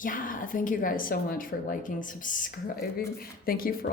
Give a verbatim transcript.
yeah, thank you guys so much for liking, subscribing. Thank you for